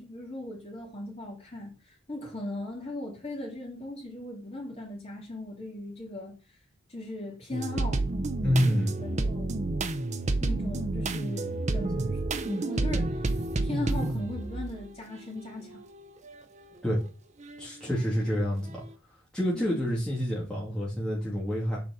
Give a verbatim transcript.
比如说，我觉得黄色不好看，那可能他给我推的这些东西就会不断不断的加深我对于这个就是偏好的那种那种就是怎么说，我就是偏好可能会不断的加深加强。对，确实是这个样子的。这个这个就是信息茧房和现在这种危害。